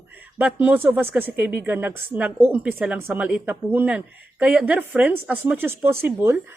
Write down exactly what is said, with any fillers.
But most of us kasi kaibigan, nag, nag-uumpisa lang sa maliit na puhunan. Kaya dear friends, as much as possible,